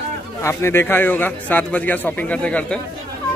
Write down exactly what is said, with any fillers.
आपने देखा ही होगा, सात बज गया शॉपिंग करते करते।